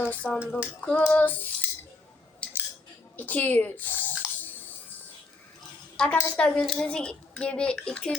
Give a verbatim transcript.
doksan dokuz. iki yüz. Arkadaşlar gördüğünüz gibi iki yüz